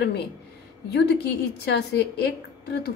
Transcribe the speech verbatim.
में युद्ध की इच्छा से एकत्रित